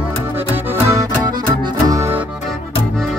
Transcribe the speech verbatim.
(no speech)